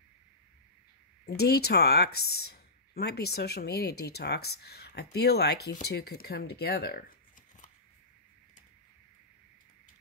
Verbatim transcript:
detox, might be social media detox. I feel like you two could come together.